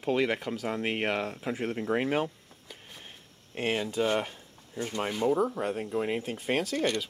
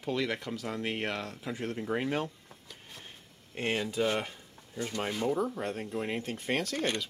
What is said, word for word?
pulley that comes on the uh, Country Living grain mill. And uh, here's my motor. Rather than going anything fancy, I just